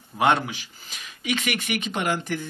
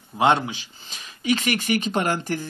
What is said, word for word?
varmış. X eksi iki parantezi